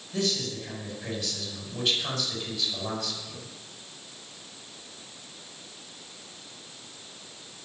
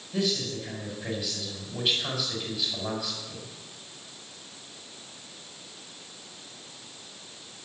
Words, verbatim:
This is the kind of criticism which constitutes philosophy.